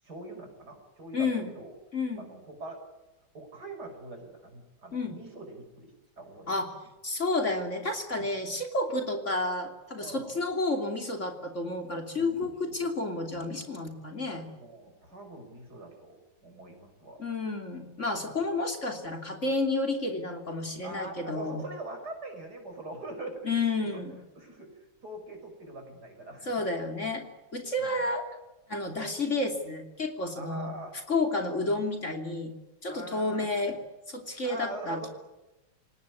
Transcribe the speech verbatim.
醤油なんかな、醤油だったけうん。ど、あの、うん。他、岡山と同じだったかな。あの、味うん。噌でびっくりした思い出があります。あ、そうだよね。確かね、四国とか、多分そっちの方も味噌だったと思うから、中国地方もじゃあ味噌なのかね。うん、多分味噌だと思いますわ。うん。まあそこももしかしたら家庭によりけりなのかもしれないけああ、そうそう、それど、が分かんないんだよね、もうその うん。統計取ってるわけじゃないから。そうだよね。うちは、あの、だしベース、結構その、あ福岡のうどんみたいに、ちょっと透あ、明、そっち系だっあ、あた。の、